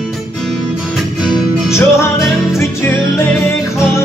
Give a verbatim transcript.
(no speech)